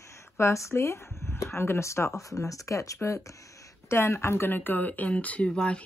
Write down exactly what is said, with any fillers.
Firstly, I'm going to start off with my sketchbook. Then I'm going to go into writing